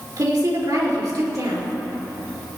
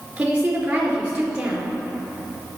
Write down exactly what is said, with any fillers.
Can you see the bread if you stoop down?